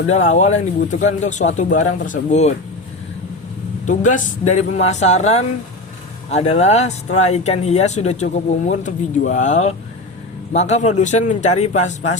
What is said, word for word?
Modal awal yang dibutuhkan untuk suatu barang tersebut. Tugas dari pemasaran adalah setelah ikan hias sudah cukup umur untuk dijual, maka produsen mencari pas-pas